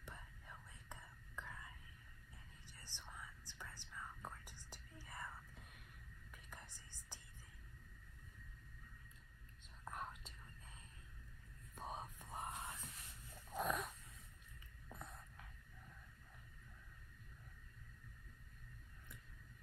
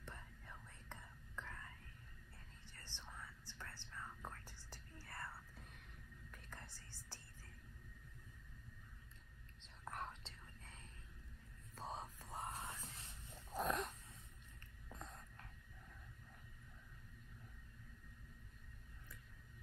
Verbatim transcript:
but he'll wake up crying and he just wants Breast Milk Gorgeous to be held because he's teething. So I'll do a full vlog.